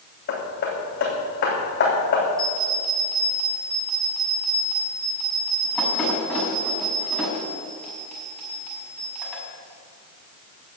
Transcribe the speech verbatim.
(no speech)